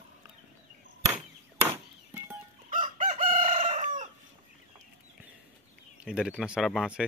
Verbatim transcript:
इधर इतना सारा बांस है।